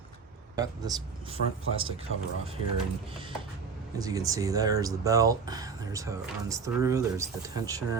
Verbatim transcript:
Got this front plastic cover off here, and as you can see, there's the belt, there's how it runs through, there's the tensioner.